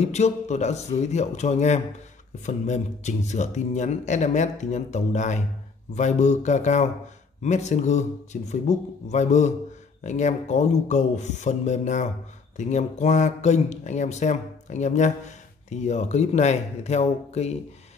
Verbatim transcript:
Clip trước tôi đã giới thiệu cho anh em cái phần mềm chỉnh sửa tin nhắn ét em ét, tin nhắn tổng đài, Viber, Kakao, Messenger trên Facebook, Viber. Anh em có nhu cầu phần mềm nào thì anh em qua kênh anh em xem anh em nhé. Thì ở clip này thì theo cái